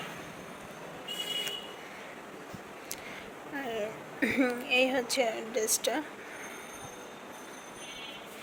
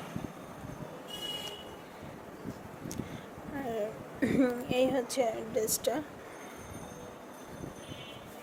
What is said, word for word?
আর এই হচ্ছে অ্যাড্রেসটা।